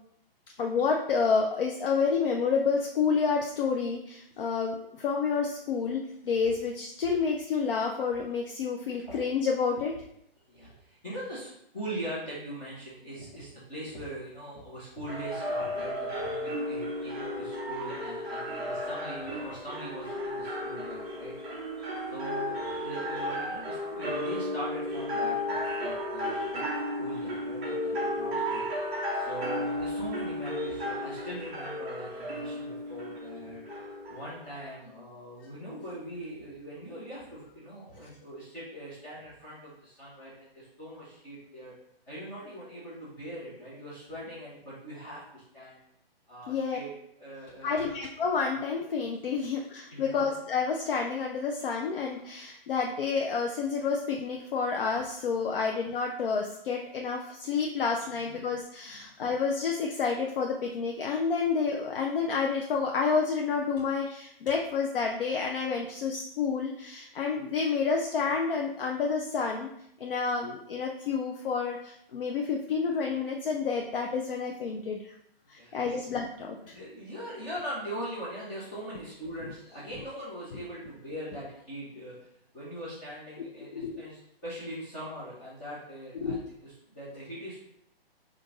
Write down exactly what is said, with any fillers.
what uh, is a very memorable schoolyard story uh, from your school days which still makes you laugh or makes you feel cringe about it? Yeah, you know the schoolyard that you mentioned is is the place where you know our school days started. Uh, we we came to school, and and the assembly, our assembly was in the schoolyard, right? So the our you know the school day started from that uh, that uh, that schoolyard, right? That that groundsway. So there's so many memories. So I still remember, like I mentioned before, that one time, uh, we know where we uh, when you you have to you know when, uh, sit uh, stand in front of the sun, right? And there's so much heat there, and you're not even able to bear it, right? You are sweating, and but you have to stand uh, Yeah, straight. Uh, I uh, remember one time fainting because I was standing under the sun, and that day, uh, since it was picnic for us, so I did not uh, get enough sleep last night because I was just excited for the picnic. And then they, and then I did forgo- I also did not do my breakfast that day, and I went to school, and they made us stand un- under the sun in a in a queue for maybe fifteen to twenty minutes, and that that is when I fainted. yeah. I just blacked out. Uh, you're you're not the only one. Yeah, there's so many students. Again, no one was able to bear that heat uh, when you are standing, uh, es- es- especially in summer, and that uh, I think this that the heat is